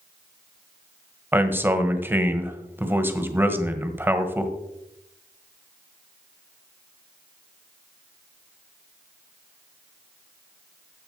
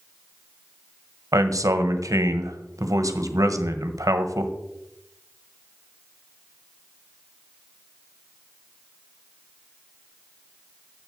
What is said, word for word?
I am Solomon Kane. The voice was resonant and powerful.